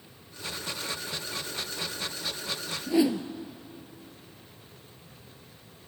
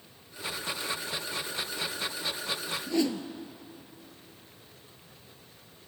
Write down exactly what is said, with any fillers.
(no speech)